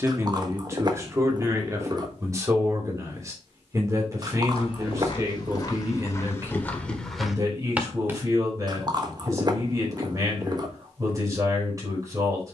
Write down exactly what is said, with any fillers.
stimulated to extraordinary effort when so organized, in that the fame of their state will be in their keeping, and that each will feel that his immediate commander will desire to exalt